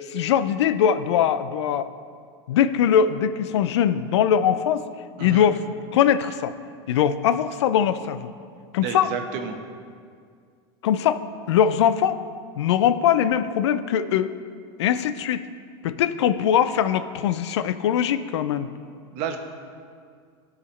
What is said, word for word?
Ce genre d'idée doit, doit, doit dès que le, dès qu'ils sont jeunes dans leur enfance, ils doivent connaître ça. Ils doivent avoir ça dans leur cerveau. Comme ça, Exactement. Comme ça, leurs enfants n'auront pas les mêmes problèmes que eux. Et ainsi de suite. Peut-être qu'on pourra faire notre transition écologique quand même. Là, je...